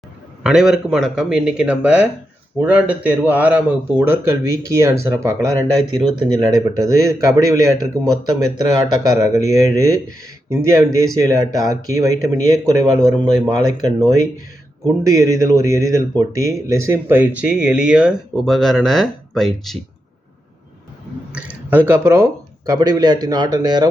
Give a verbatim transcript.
அனைவருக்கும் வணக்கம். இன்றைக்கி நம்ம உழாண்டு தேர்வு ஆறாம் வகுப்பு உடற்கல்வி கீ ஆன்சரை பார்க்கலாம். ரெண்டாயிரத்தி இருபத்தஞ்சில் நடைபெற்றது. கபடி விளையாட்டிற்கு மொத்தம் எத்தனை ஆட்டக்காரர்கள்? ஏழு. இந்தியாவின் தேசிய விளையாட்டு ஹாக்கி. வைட்டமின் ஏ குறைவால் வரும் நோய் மாலைக்கண் நோய். குண்டு எறிதல் ஒரு எறிதல் போட்டி. லெசிம் பயிற்சி எளிய உபகரண பயிற்சி. அதுக்கப்புறம் கபடி விளையாட்டின் ஆட்ட நேரம்